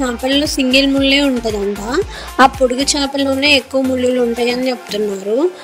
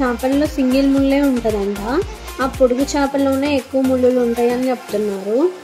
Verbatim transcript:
చేపల్లో సింగిల్ ముళ్ళే ఉంటుందంట. ఆ పొడుగు చేపల్లోనే ఎక్కువ ముళ్ళులు ఉంటాయని చెప్తున్నారు.